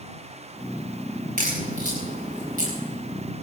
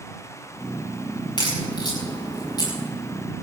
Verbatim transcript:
(no speech)